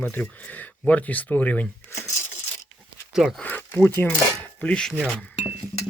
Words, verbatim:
метрів. Вартість сто гривень. Так, потім плішня.